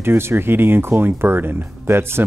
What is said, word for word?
reduce your heating and cooling burden. That's simple.